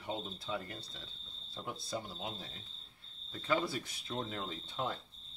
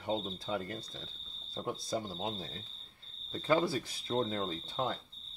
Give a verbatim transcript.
hold them tight against it. So I've got some of them on there. The cover's extraordinarily tight